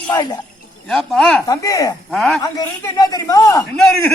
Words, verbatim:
இல்ல ஏப்பா தம்பி அங்க இருந்து என்ன தெரியுமா? என்ன இருக்கு?